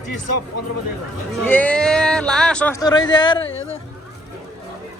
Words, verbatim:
पच्चीस सौ पंद्रह में दे दो। ये लास्ट सस्तो रहेछ यार।